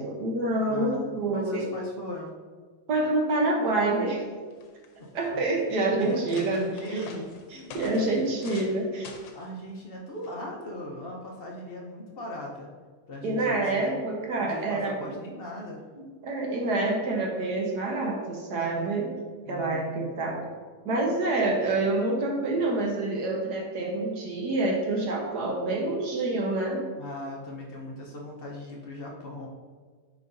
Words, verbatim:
Não, não Mas seus foi. pais foram? Foi para o Paraguai, né. E Argentina. E Argentina. A Argentina é do lado, a passagem ali é muito barata pra E na gente que época não tem era passaporte nem nada. é, e na época era bem mais barato, sabe? Aquela Uhum. época e tal. Mas é, eu nunca fui não, mas eu, eu pretendo um dia ir pro Japão, bem longinho, né? Ah, eu também tenho muito essa vontade de ir pro Japão.